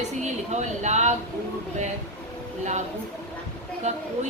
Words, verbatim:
जैसे ये लिखा हुआ है लागू लागू का कोई